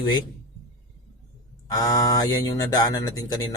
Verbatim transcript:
Anyway, uh, yan yung nadaanan natin kanina